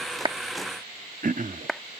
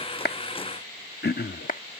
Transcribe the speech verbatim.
(no speech)